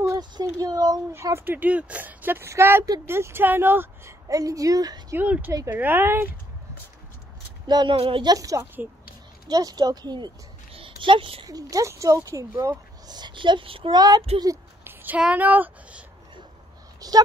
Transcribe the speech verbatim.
Listen, you only have to do subscribe to this channel and you you'll take a ride. No, no, no, just joking. Just joking. Just, just joking, bro. Subscribe to the channel.